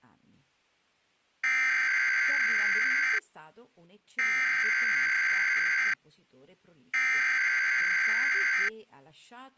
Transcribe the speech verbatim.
anni. Ferdinand Ries è stato un eccellente pianista e compositore prolifico. Pensate che ha lasciato